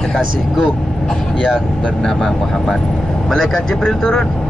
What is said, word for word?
kekasihku yang bernama Muhammad. Malaikat Jibril turun.